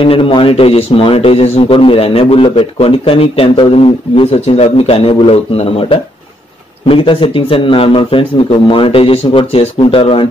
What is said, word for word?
Monetisation monetisation కూడా మీరు enable లో పెట్టుకోండి, కానీ టెన్ థౌసండ్ వ్యూస్ వచ్చిన తర్వాత మీకు ఎనేబుల్ అవుతుంది అనమాట. మిగతా సెట్టింగ్స్ అండ్ నార్మల్ ఫ్రెండ్స్. మీకు మానిటైజేషన్ కూడా చేసుకుంటారు అంటే